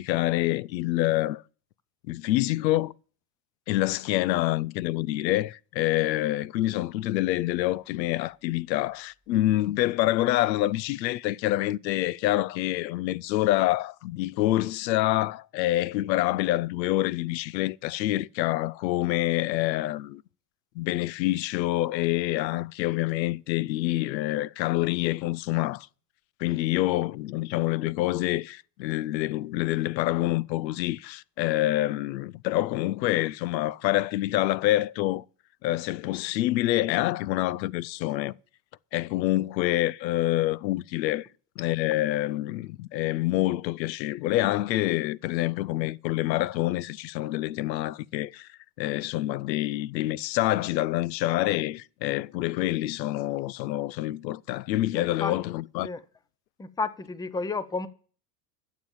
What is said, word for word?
il, il fisico e la schiena anche, devo dire. Eh, quindi sono tutte delle, delle ottime attività. Mm, per paragonarla alla bicicletta è chiaramente è chiaro che mezz'ora di corsa è equiparabile a due ore di bicicletta circa come ehm, beneficio e anche ovviamente di eh, calorie consumate. Quindi io, diciamo, le due cose le, le- le- le paragono un po' così. Ehm, però comunque, insomma, fare attività all'aperto, eh, se possibile, e anche con altre persone, è comunque eh, utile, ehm, è molto piacevole, anche per esempio come con le maratone, se ci sono delle tematiche, eh, insomma, dei, dei messaggi da lanciare, eh, pure quelli sono, sono- sono importanti. Io mi chiedo alle volte Infatti, come fa. sì, infatti ti dico io,